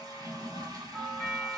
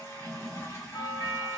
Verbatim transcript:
(no speech)